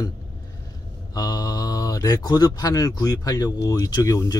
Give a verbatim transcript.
어, 레코드판을 구입하려고 이쪽에 온 적이